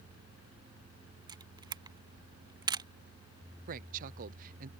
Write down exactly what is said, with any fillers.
Frank chuckled and